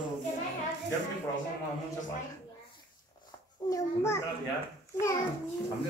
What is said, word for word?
क्या प्रॉब्लम मामून से बात यार हमने